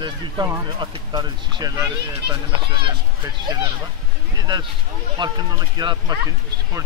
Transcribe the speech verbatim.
Birçok tamam. atıkların, şişeler, efendime söyleyeyim, pet şişeleri var. Bir de farkındalık yaratmak için spor